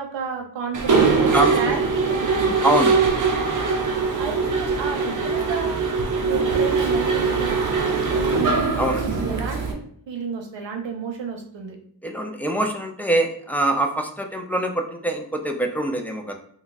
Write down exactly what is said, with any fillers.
ఒక కాన్సెప్ట్ అవును అవును. ఎలాంటి ఫీలింగ్ వస్తుంది? ఎలాంటి ఎమోషన్ వస్తుంది? ఎలాంటి ఎమోషన్ అంటే ఆహ్, ఆ ఫస్ట్ అటెంప్ట్‌లోనే కొట్టింటే ఇంకొద్దిగా బెటర్ ఉండేదేమో కదా!